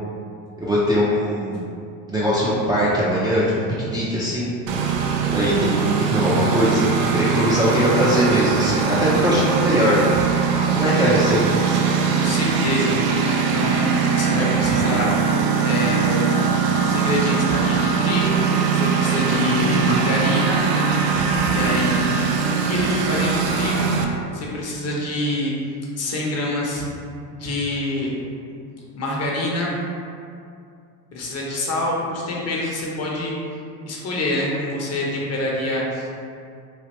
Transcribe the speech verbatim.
eu vou ter um negócio no parque amanhã, tipo um piquenique assim. Aí tem que ter alguma coisa. Tem que improvisar o que vai fazer mesmo, assim. Até porque eu acho melhor. Como é que é isso aí? cem gramas de margarina, precisa de sal, os temperos você pode escolher, né? Você temperaria